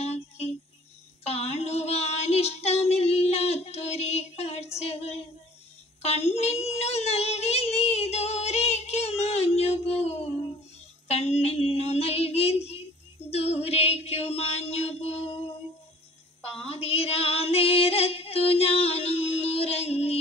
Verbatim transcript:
കാണുവാനിഷ്ടമില്ലാത്തൊരു കാഴ്ചകൾ കണ്ണിന്നു നൽകി നീ ദൂരേക്കു മാഞ്ഞുപോയി, കണ്ണിന്നു നൽകി ദൂരേക്കു മാഞ്ഞുപോയി. പാതിരാ നേരത്തു ഞാനും